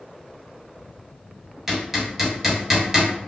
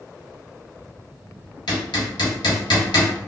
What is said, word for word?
(no speech)